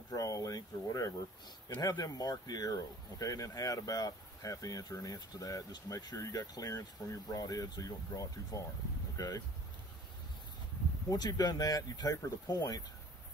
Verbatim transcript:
draw length or whatever, and have them mark the arrow, okay, and then add about half inch or an inch to that just to make sure you got clearance from your broadhead so you don't draw it too far, okay. Once you've done that, you taper the point